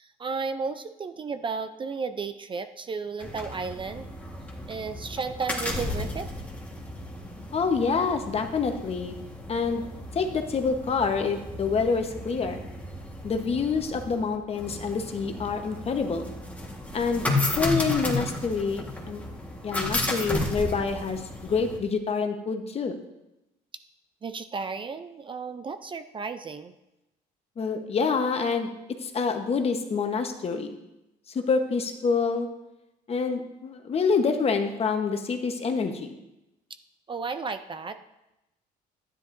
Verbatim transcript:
I'm also thinking about doing a day trip to Lantau Island. Is Chantan really worth it? Oh, yes, definitely. And take the cable car if the weather is clear. The views of the mountains and the sea are incredible. And Korean monastery, um, yeah, monastery nearby has great vegetarian food too. Vegetarian? Um, that's surprising. Well, yeah, and it's a Buddhist monastery, super peaceful and really different from the city's energy. Oh, I like that.